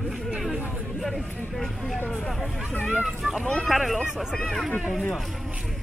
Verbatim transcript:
Vamos a buscar el oso ese que tengo.